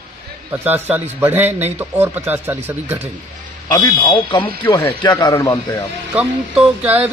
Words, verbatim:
पचास चालीस बढ़े, नहीं तो और पचास चालीस अभी घटेंगे। अभी भाव कम क्यों है, क्या कारण मानते हैं आप? कम तो क्या है,